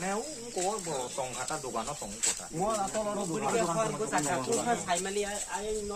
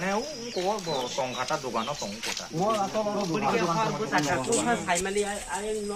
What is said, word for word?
Nếu có còn cả ta dukano còn có ta. Mua là to lo dukano dukano. Aku kan saya mali